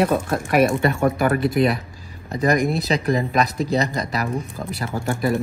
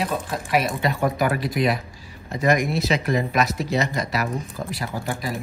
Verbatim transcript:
Kok kayak udah kotor gitu ya, padahal ini segelan plastik ya, nggak tahu kok bisa kotor dalam.